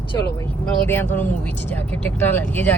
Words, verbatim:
ਚਲੋ ਬਈ ਮਿਲਦੇ ਆ ਤੁਹਾਨੂੰ ਮੂਵੀ 'ਚ ਜਾ ਕੇ, ਟਿਕਟਾਂ ਲੈ ਲਈਏ ਜਾ